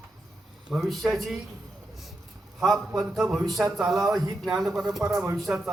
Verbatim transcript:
भविष्याची हा पंथ भविष्यात चालावा, ही ज्ञान परंपरा भविष्यात